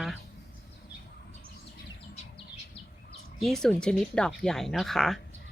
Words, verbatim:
ยี่สุนชนิดดอกใหญ่นะคะ